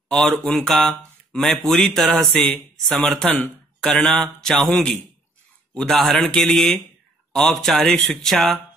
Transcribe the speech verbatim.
और उनका मैं पूरी तरह से समर्थन करना चाहूंगी। उदाहरण के लिए, औपचारिक शिक्षा